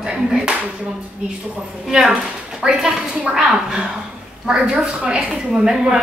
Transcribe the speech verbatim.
Uiteindelijk weet je, want die is toch wel vol. Ja. Maar die krijg ik dus niet meer aan. Maar ik durf het gewoon echt niet op mijn moment.